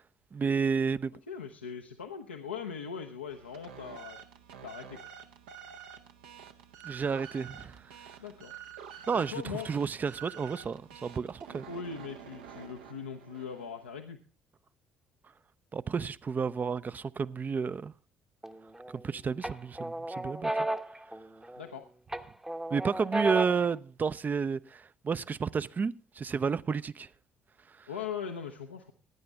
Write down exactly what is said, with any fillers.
Mais, mais bon. Ok, mais c'est c'est pas mal quand même. Ouais, mais ouais, ouais, vraiment, t'as t'as arrêté quoi. J'ai arrêté. D'accord. Non, je le Bon, trouve moi, toujours aussi charismatique. En vrai, c'est un, c'est un beau garçon quand même. oui, mais tu, tu veux plus non plus avoir affaire avec lui. Bon, après, si je pouvais avoir un garçon comme lui, euh, comme petit ami, ça me, ça me, ça me irait bien, tu vois. D'accord. Mais pas comme lui euh, dans ses. Moi, ce que je partage plus, c'est ses valeurs politiques. Ouais, ouais, non, mais je comprends, je comprends.